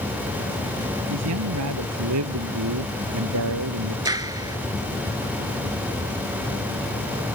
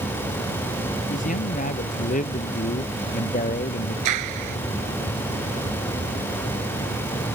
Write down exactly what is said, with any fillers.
These young rabbits live with you and burrow in